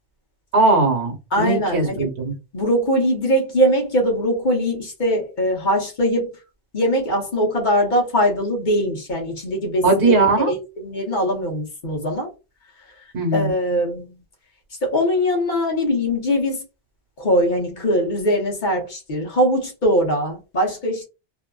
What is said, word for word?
Aa, bunu ilk Aynen, kez hani duydum. brokoliyi direkt yemek ya da brokoliyi işte e, haşlayıp yemek aslında o kadar da faydalı değilmiş. Yani içindeki Hadi besinleri, ya. gereksinimlerini alamıyormuşsun o zaman. Hı hı. Ee, işte onun yanına ne bileyim ceviz koy, hani kır, üzerine serpiştir. Havuç doğra. Başka işte